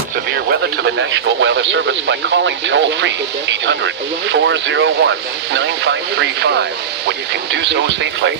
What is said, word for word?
severe weather to the National Weather Service by calling toll-free eight hundred, four oh one, nine five three five when you can do so safely.